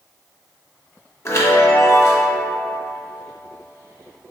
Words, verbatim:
(no speech)